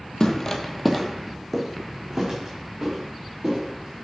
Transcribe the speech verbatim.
(no speech)